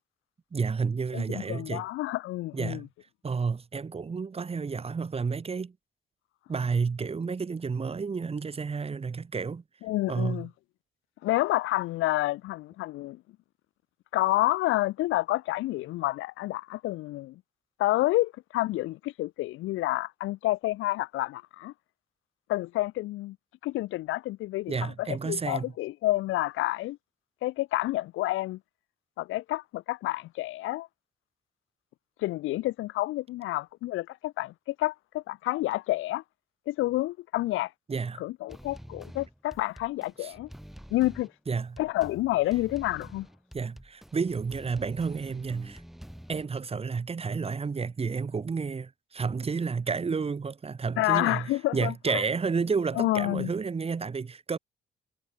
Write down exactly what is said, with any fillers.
Dạ, hình như cái là chương vậy đó trình chị. đó. Ừm, Dạ, ừm. ờ, em cũng có theo dõi hoặc là mấy cái bài, kiểu, mấy cái chương trình mới như Anh Trai Say Hi rồi này các kiểu. Ừm, Ờ, ừm. Nếu mà Thành, ờ, Thành Thành có, ơ, tức là có trải nghiệm mà đã đã từng tới tham dự những cái sự kiện như là Anh Trai Say Hi hoặc là đã từng xem trên cái chương trình đó trên ti vi thì Thành dạ, có thể em có chia sẻ với xem. chị xem là cái cái cái cảm nhận của em và cái cách mà các bạn trẻ trình diễn trên sân khấu như thế nào, cũng như là cách các bạn cái cách các bạn khán giả trẻ, cái xu hướng âm nhạc Dạ, hưởng thụ khác của các các bạn khán giả trẻ như thế, dạ, cái thời điểm này nó như thế nào được không? dạ. Ví dụ như là bản thân em nha, em thật sự là cái thể loại âm nhạc gì em cũng nghe, thậm chí là cải lương hoặc là thậm chí là À. nhạc trẻ thôi, nói chung là tất cả mọi thứ em nghe tại vì cơ